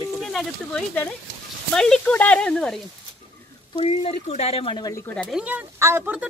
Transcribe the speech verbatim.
ഇതിനകത്ത് പോയി ഇതാണ് വള്ളിക്കൂടാരം എന്ന് പറയും. ഫുള്ളൊരു കൂടാരമാണ് വള്ളിക്കൂടാരം. എനിക്ക് പുറത്തോട്ട്